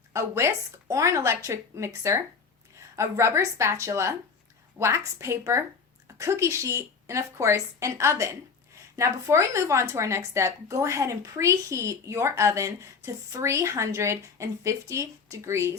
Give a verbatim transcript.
a whisk or an electric mixer, a rubber spatula, wax paper, a cookie sheet, and of course, an oven. Now before we move on to our next step, go ahead and preheat your oven to three hundred fifty degrees.